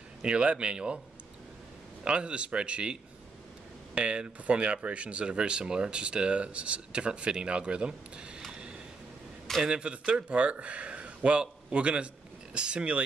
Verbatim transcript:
in your lab manual onto the spreadsheet and perform the operations that are very similar. It's just a different fitting algorithm. And then for the third part, well, we're going to simulate